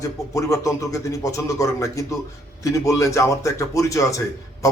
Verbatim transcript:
যে পরিবারতন্ত্রকে তিনি পছন্দ করেন না, কিন্তু তিনি বললেন যে আমার তো একটা পরিচয় আছে।